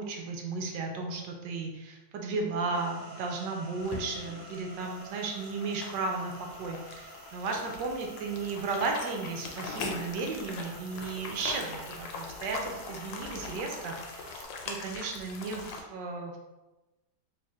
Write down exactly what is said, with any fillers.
озвучивать мысли о том, что ты подвела, должна больше или там, знаешь, не имеешь права на покой. Но важно помнить, ты не брала деньги с плохими намерениями и не щедро к ним. Обстоятельства изменились резко и, конечно, не в, э,